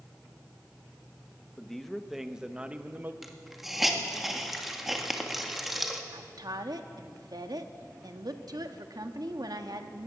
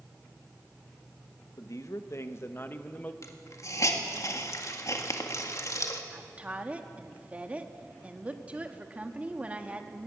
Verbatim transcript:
But these were things that not even the most... I taught it and fed it and looked to it for company when I had